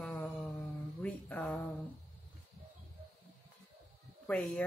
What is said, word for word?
uh, re, uh, prayer